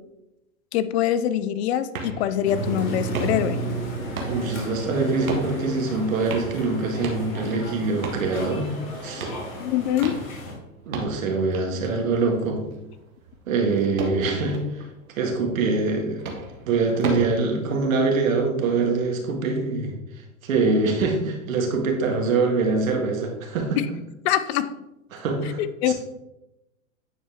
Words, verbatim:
¿qué poderes elegirías y cuál sería tu nombre de superhéroe? Eso está difícil porque si son poderes que nunca se han elegido o creado, uh-huh. no sé, voy a hacer algo loco. Eh, que escupir, voy a tener como una habilidad, un poder de escupir, que el escupitajo se volviera en cerveza.